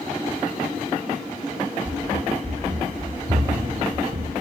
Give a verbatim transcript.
(no speech)